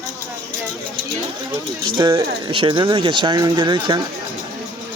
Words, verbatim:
İşte şeyde de geçen gün gelirken